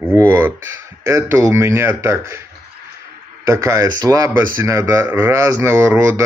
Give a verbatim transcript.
Вот. Это у меня так, такая слабость иногда разного рода